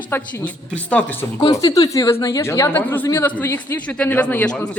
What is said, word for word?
Так чи ні? Представтеся, будь ласка. Конституцію визнаєш? Я, Я так зрозуміла з твоїх слів, що ти не Я визнаєш Конституцію.